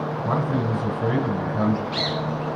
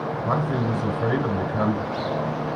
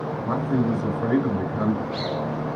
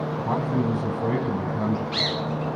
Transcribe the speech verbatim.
My feelings of freedom become